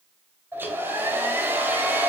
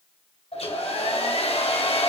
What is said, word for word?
(no speech)